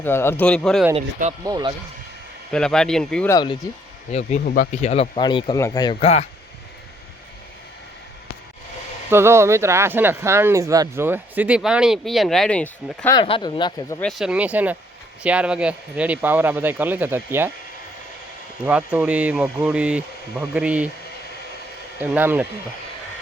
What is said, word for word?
અડધોરી ભર્યો હોય ને એટલે તપ બહુ લાગે. પેલા પાડીઓને પીવરાવી લીધી એવું ભીનું બાકી હાલો પાણી કલના ગાયો ઘા. તો જો મિત્રો આ છે ને ખાંડની જ વાત જોવે સીધી પાણી પીએ ને રાયડું ખાંડ હાથું જ નાખે. તો સ્પેશિયલ મી છે ને ચાર વાગે રેડી પાવરા બધા કરી લીધા હતા ત્યાં વાતુડી મઘુડી ભગરી એમ નામ નથી